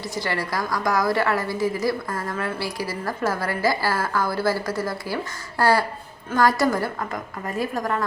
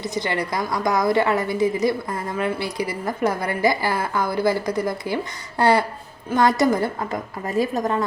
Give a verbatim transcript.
പിടിച്ചിട്ടെടുക്കാം. അപ്പോൾ ആ ഒരു അളവിൻ്റെ ഇതിൽ നമ്മൾ മേക്ക് ചെയ്തിരുന്ന ഫ്ലവറിൻ്റെ ആ ഒരു വലുപ്പത്തിലൊക്കെയും മാറ്റം വരും. അപ്പം വലിയ ഫ്ലവറാണ്